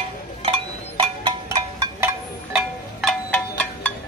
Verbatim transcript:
(no speech)